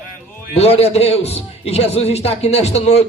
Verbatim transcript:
Glória a Deus. E Jesus está aqui nesta noite.